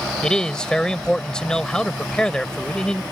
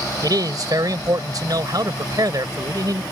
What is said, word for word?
It is very important to know how to prepare their food, and